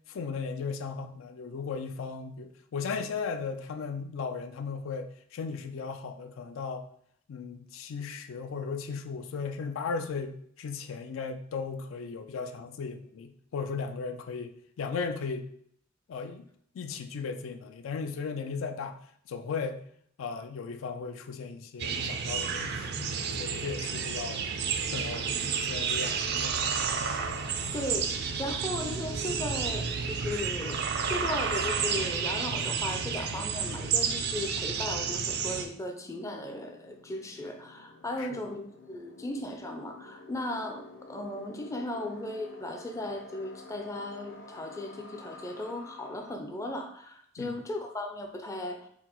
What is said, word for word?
父母的年纪是相仿的，就如果一方，比如我相信现在的他们老人，他们会身体是比较好的，可能到嗯七十或者说七十五岁，甚至八十岁之前，应该都可以有比较强的自理能力，或者说两个人可以两个人可以呃一起具备自理能力。但是你随着年龄再大，总会呃有一方会出现一些长高的问题，所以这也是比较重要的一些力量。对，然后就是现在就是最重要的就是养老的话这两方面嘛，一个就是陪伴，我们所说的一个情感的支持，还有一种就是金钱上嘛。那嗯，金钱上无非对吧？现在就是大家条件经济条件都好了很多了，就这个方面不太